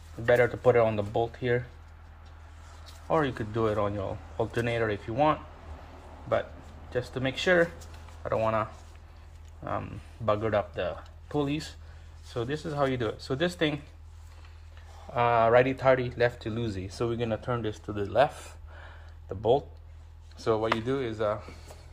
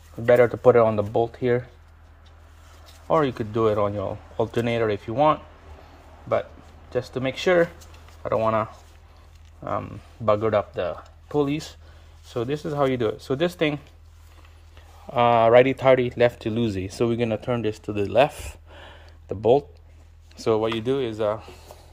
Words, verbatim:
Better to put it on the bolt here, or you could do it on your alternator if you want, but just to make sure, I don't want to um, bugger up the pulleys. So this is how you do it. So this thing, uh, righty-tighty, lefty-loosey. So we're gonna turn this to the left, the bolt. So what you do is uh,